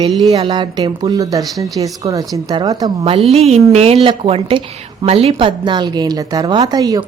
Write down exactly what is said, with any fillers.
వెళ్ళి అలా టెంపుల్లో దర్శనం చేసుకొని వచ్చిన తర్వాత మళ్ళీ ఇన్నేళ్లకు అంటే మళ్ళీ పద్నాలుగేళ్ల తర్వాత ఈ